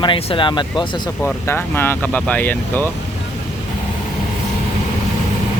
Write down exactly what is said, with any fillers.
Maraming salamat po sa suporta mga kababayan ko.